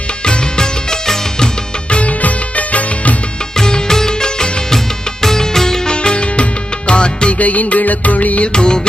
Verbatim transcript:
கார்த்திகையின் விளக்கொளியில் கோவில்